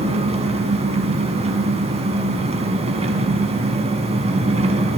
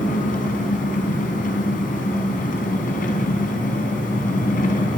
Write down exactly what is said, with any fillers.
(no speech)